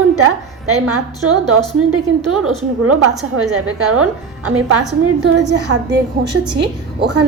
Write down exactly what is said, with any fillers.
ঘন্টা, তাই মাত্র দশ মিনিটে কিন্তু রসুনগুলো বাছা হয়ে যাবে। কারণ আমি পাঁচ মিনিট ধরে যে হাত দিয়ে ঘষেছি ওখানে